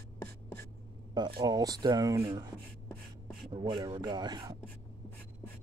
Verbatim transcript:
uh, all stone or or whatever guy.